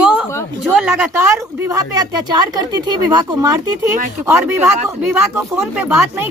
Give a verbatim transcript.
तो जो लगातार विवाह पे अत्याचार करती थी, विवाह को मारती थी और विवाह को विवाह को फोन पे बात नहीं